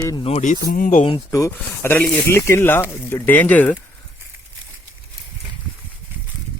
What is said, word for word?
ನೋಡಿ ತುಂಬಾ ಉಂಟು, ಅದರಲ್ಲಿ ಇರ್ಲಿಕ್ಕಿಲ್ಲ, ಡೇಂಜರ್.